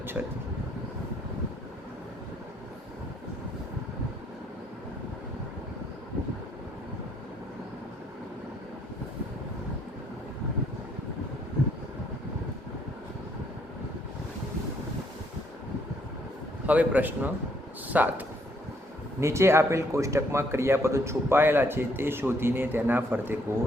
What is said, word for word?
ছয়। હવે પ્રશ્ન સાત, નીચે આપેલ કોષ્ટકમાં ક્રિયાપદો છુપાયેલા છે તે શોધીને તેના ફરતે કહો